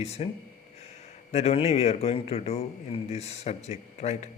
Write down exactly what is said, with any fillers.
Listen that only we are going to do in this subject, right?